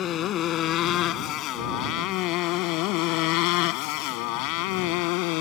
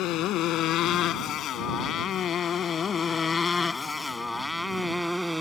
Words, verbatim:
(no speech)